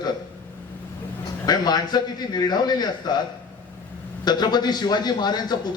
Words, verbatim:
माणसं किती निर्ढावलेली असतात. छत्रपती शिवाजी महाराजांचा